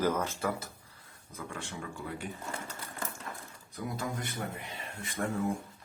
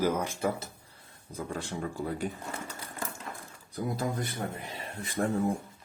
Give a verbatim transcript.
warsztat. Zapraszam do kolegi. Co mu tam wyślemy? Wyślemy mu